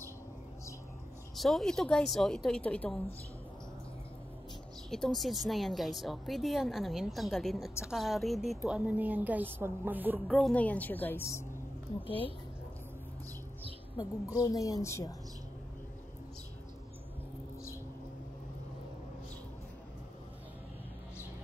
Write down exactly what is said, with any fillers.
So, ito guys, oh, ito, ito, itong itong seeds na yan guys, oh, pwede yan, ano yun, tanggalin, at saka ready to, ano na yan guys, mag, mag-grow na yan siya guys. Okay? Mag-grow na yan siya.